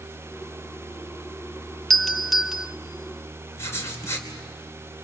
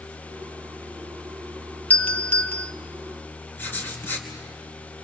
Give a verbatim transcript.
(no speech)